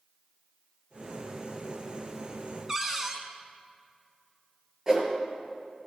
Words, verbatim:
(no speech)